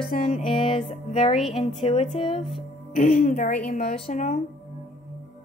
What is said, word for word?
person is very intuitive, very emotional.